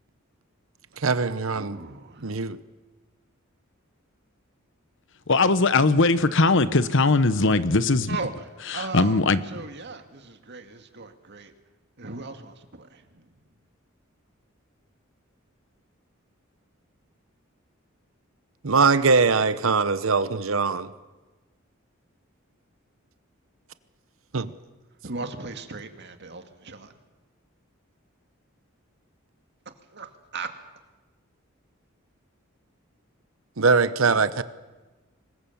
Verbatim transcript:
Kevin, you're on mute. Well, I was I was waiting for Colin because Colin is like, this is. Oh, uh, I'm like. So yeah, this is great. This is going great. And who else wants to play? My gay icon is Elton John. Who wants to play straight man to Elton John? Very clever.